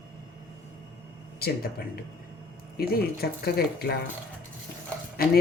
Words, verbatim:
చింతపండు. ఇది చక్కగా ఇట్లా అన్ని